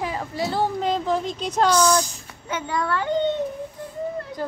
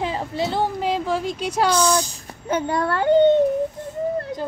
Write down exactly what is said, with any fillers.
अपने रूम में बॉबी के साथ।